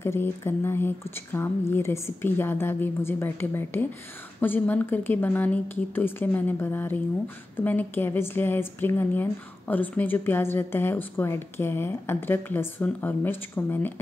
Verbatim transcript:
करे करना है कुछ काम। ये रेसिपी याद आ गई मुझे बैठे बैठे, मुझे मन करके बनाने की, तो इसलिए मैंने बना रही हूँ। तो मैंने कैबेज लिया है, स्प्रिंग अनियन, और उसमें जो प्याज रहता है उसको ऐड किया है। अदरक, लहसुन और मिर्च को मैंने